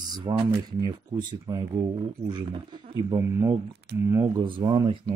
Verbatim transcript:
званых не вкусит моего ужина, ибо много, много званых, но